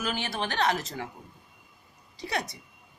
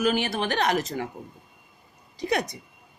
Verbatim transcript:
নিয়ে তোমাদের আলোচনা করব। ঠিক আছে।